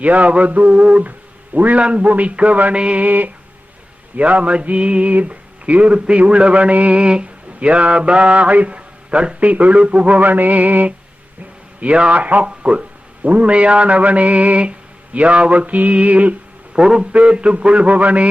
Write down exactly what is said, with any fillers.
யாவதூத் உள்ளன்பு மிக்கவனே, யா மஜீத் கீர்த்தி உள்ளவனே, யா பாஇஸ் தட்டி எழுப்புபவனே, யா ஹக் உண்மையானவனே, யா வக்கீல் பொறுப்பேற்றுக் கொள்பவனே.